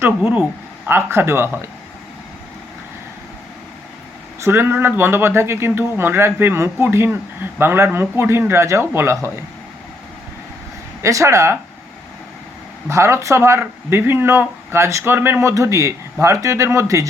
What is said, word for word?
গুরু আখ্যা দেওয়া হয়। সুরেন্দ্রনাথ বন্দ্যোপাধ্যায়কে কিন্তু মনে রাখবে মুকুটহীন, বাংলার মুকুটহীন রাজাও বলা হয়। এছাড়া ভারত সভার বিভিন্ন কাজকর্মের মধ্য দিয়ে ভারতীয়দের মধ্যে